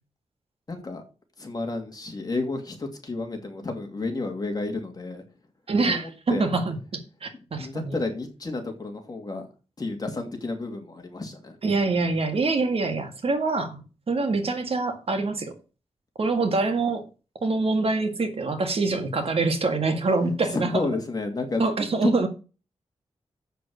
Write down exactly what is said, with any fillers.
なんかつまらんし、英語一つ極めても多分上には上がいるので、と思って、まあ、確かに。だったらニッチなところの方がっていう打算的な部分もありましたね。いやいやいや、いやいやいやいや、それは、それはめちゃめちゃありますよ。これも誰もこの問題について私以上に語れる人はいないだろうみたいな。そうですね。なんか、とか、と